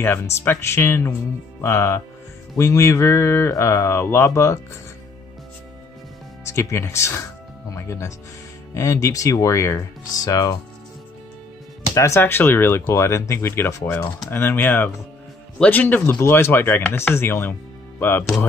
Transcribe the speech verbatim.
We have Inspection, uh, Wingweaver, uh, Lawbuck, Escape Unix. Oh my goodness. And Deep Sea Warrior. So that's actually really cool. I didn't think we'd get a foil. And then we have Legend of the Blue Eyes White Dragon. This is the only uh, Blue